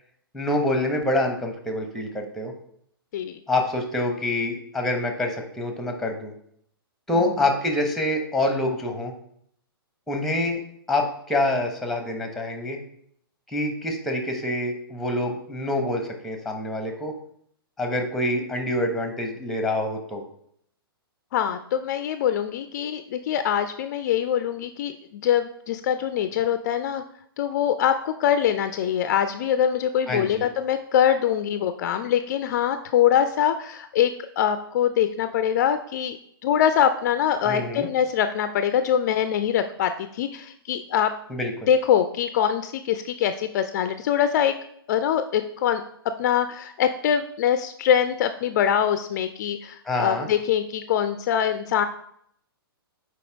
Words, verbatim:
No बोलने में बड़ा अनकंफर्टेबल फ़ील करते हो। जी। आप सोचते हो कि अगर मैं कर सकती हूँ, तो मैं कर दूँ। तो हुँ, हुँ। आपके जैसे और लोग जो हों, उन्हें आप क्या सलाह देना चाहेंगे कि किस तरीके से वो लोग नो बोल सकें सामने वाले को, अगर कोई अनड्यू एडवांटेज ले रहा हो तो? हाँ, तो मैं ये बोलूँगी कि देखिए आज भी मैं यही बोलूँगी कि जब जिसका जो नेचर होता है ना, तो वो आपको कर लेना चाहिए। आज भी अगर मुझे कोई हाँ बोलेगा जी। तो मैं कर दूँगी वो काम, लेकिन हाँ, थोड़ा-सा एक आपको देखना पड़ेगा कि थोड़ा-सा अपना ना अ, हुँ, हुँ। एक्टिवनेस रखना पड़ेगा जो मैं नहीं रख पाती थी, कि आप बिल्कुल। देखो कि कौन-सी किसकी कैसी पर्सनैलिटी, थोड़ा-सा एक यू नो एक कौन अपना एक्टिवनेस, स्ट्रेंथ अपनी बढ़ाओ उसमें कि हाँ, अ, हाँ। देखें कि कौन-सा इंसान